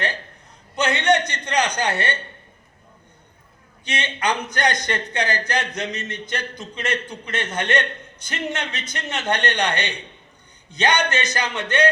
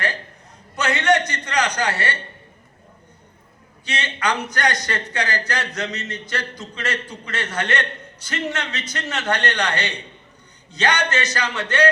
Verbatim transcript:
पहिलं चित्र असं आहे की आमच्या शेतकऱ्याच्या जमिनीचे तुकडे तुकडे झालेत, छिन्न विछिन्न झालेला आहे. या देशामध्ये